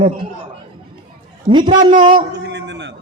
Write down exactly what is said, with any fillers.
मित्रांनो